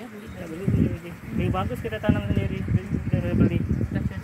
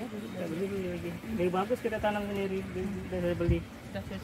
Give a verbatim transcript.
May bagus kita tanam sendiri, dari beli.